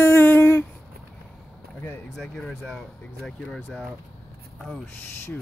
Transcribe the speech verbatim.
Okay, executor's out. Executor's out. Oh, shoot.